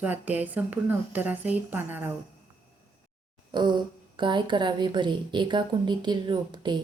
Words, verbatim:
स्वाध्याय संपूर्ण उत्तरासहित पाहणार आहोत. अ काय करावे बरे. एका कुंडीतील रोपटे